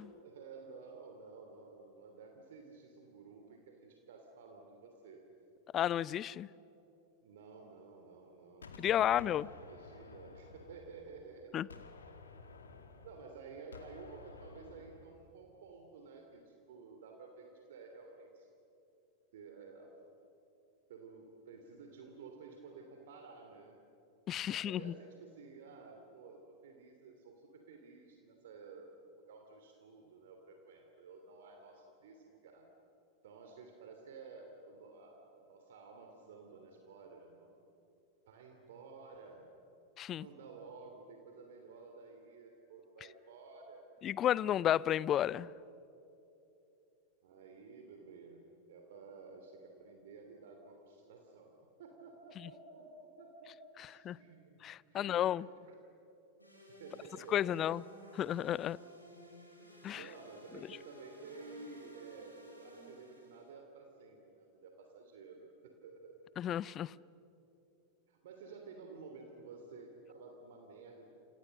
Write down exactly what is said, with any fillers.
É, não, não, não, não é como se existisse um grupo em que a gente ficasse falando de você. Ah, não existe? Não, não, não, não. Cria lá, meu. Imagina. Não, mas aí, aí eu- talvez aí então um bom ponto, né? Que tipo, dá pra ver que tipo, é realmente. Se, é, a- pelo, precisa de um do outro pra gente poder comparar, né? Mas também assim, tipo assim, ah, pô, eu tô feliz, eu sou super feliz nessa lugar onde eu estudo, né? Eu frequento. Eu não, ai, nossa, eu odeio esse lugar. Então acho que a gente parece que é a nossa alma avisando, né? Tipo, olha, não, vai embora, muda logo, tem coisa melhor daí, pô, vai embora. E quando não dá pra ir embora? Aí, bebê, é pra, a gente tem que aprender a lidar com a frustração. Ah, não. Essas coisas não. Não, mas é porque também tem. É, a cena é que nada é para sempre, né? Tudo é passageiro. Mas você já teve algum momento que você tava numa merda